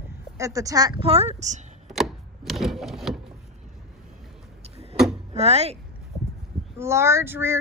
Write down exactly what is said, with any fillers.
at the tack part. All right, large rear